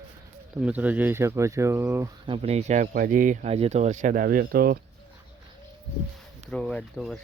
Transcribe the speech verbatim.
તો મિત્રો જોઈ શકો છો આપણી શાકભાજી. આજે તો વરસાદ આવ્યો હતો મિત્રો, આજ તો વરસાદ